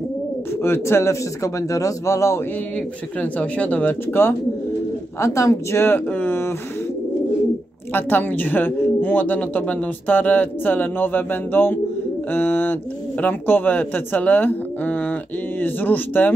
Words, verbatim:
cele wszystko będę rozwalał i przykręcał siodełeczko. A tam gdzie yy, a tam gdzie młode, no to będą stare, cele nowe będą, yy, ramkowe te cele yy, i z rusztem.